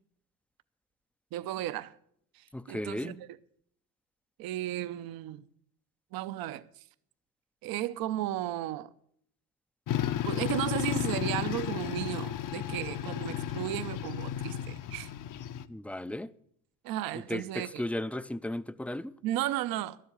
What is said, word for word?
Yo puedo llorar. Ok. Entonces, em, vamos a ver. Es como, es que no sé si sería algo como un niño, de que cuando me excluyen me pongo triste. Vale. Ajá, ¿Y te, te entonces, excluyeron recientemente por algo? no, no, no.